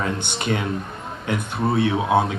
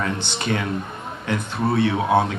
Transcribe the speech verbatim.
and skin and through you on the